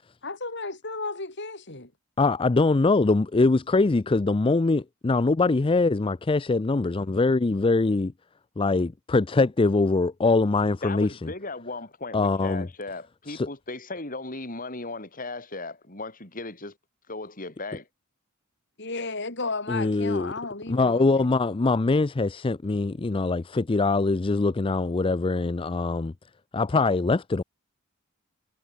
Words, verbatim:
I told her still off your cash shit. I, I don't know. The it was crazy because the moment now nobody has my Cash App numbers. I'm very, very like protective over all of my information. That was big at one point with um, Cash App. People so, they say you don't need money on the Cash App. Once you get it, just go to your bank. Yeah, it go on my uh, account. I don't leave my it well my my man's had sent me, you know, like fifty dollars just looking out, whatever, and um I probably left it on.